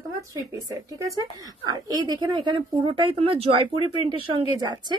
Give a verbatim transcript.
তোমার থ্রি পিসের, ঠিক আছে। আর এই দেখে না এখানে পুরোটাই তোমার জয়পুরি প্রিন্টের সঙ্গে যাচ্ছে,